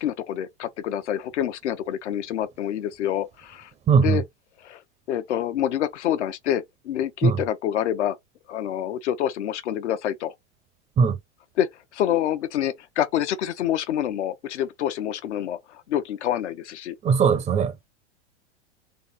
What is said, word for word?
きなとこで買ってください。保険も好きなとこで加入してもらってもいいですよ。うん、で、えっと、もう留学相談して、で、気に入った学校があれば、あの、うちを通して申し込んでくださいと。うん、で、その別に学校で直接申し込むのも、うちで通して申し込むのも料金変わんないですし。そうですよね。